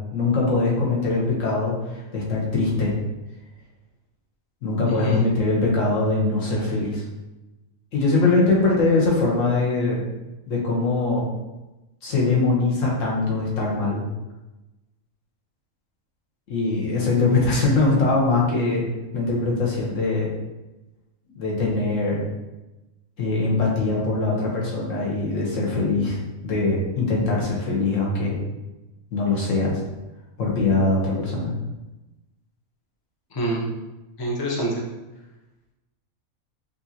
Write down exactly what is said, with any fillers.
Nunca podés cometer el pecado de estar triste. Nunca podés Ujú. cometer el pecado de no ser feliz. Y yo siempre lo interpreté de esa forma de, de cómo se demoniza tanto de estar mal. Y esa interpretación me gustaba más que la interpretación de, de tener eh, empatía por la otra persona y de ser feliz, de intentar ser feliz aunque no lo seas por piedad a otra persona. Mm, es interesante.